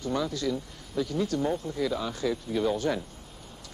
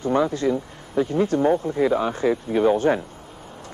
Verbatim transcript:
automatisch in dat je niet de mogelijkheden aangeeft die er wel zijn.